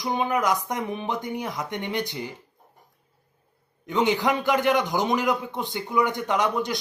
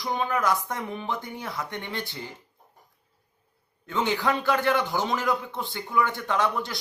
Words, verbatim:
মুসলমানরা রাস্তায় মোমবাতি নিয়ে হাতে নেমেছে এবং এখানকার যারা ধর্মনিরপেক্ষ সেকুলার আছে তারা বলছে